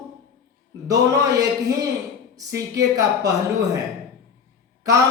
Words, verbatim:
दोनों एक ही सिक्के का पहलू है। काम